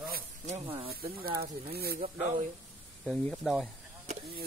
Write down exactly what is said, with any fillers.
Nhưng mà tính ra thì nó như gấp đôi. Gần như gấp đôi.